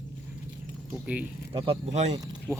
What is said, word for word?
Okay. Dapat buhay. Buhay.